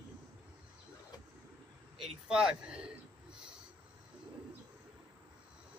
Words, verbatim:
eighty-five.